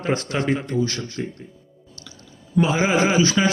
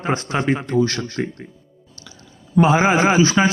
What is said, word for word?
प्रस्थापित होऊ शकते. महाराज कृष्णाच्या